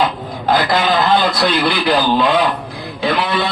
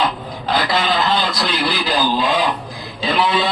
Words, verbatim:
আর কার হালত সহি করে দে আল্লাহ।